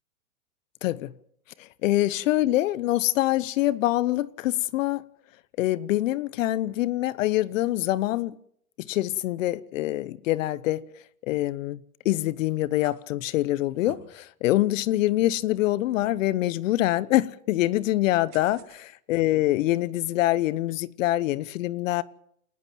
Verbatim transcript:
Tabii. Eee, şöyle, nostaljiye bağlılık kısmı, eee, benim kendime ayırdığım zaman içerisinde, eee, genelde, emm, izlediğim ya da yaptığım şeyler oluyor. Eee, onun dışında yirmi yaşında bir oğlum var ve mecburen yeni dünyada, eee, yeni diziler, yeni müzikler, yeni filmler